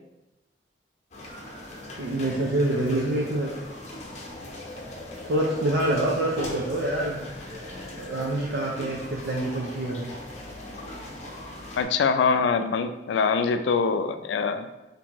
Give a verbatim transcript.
Soalnya misalnya kalau itu ya Ram ji का कितना ही अच्छा हाँ राम जी तो यार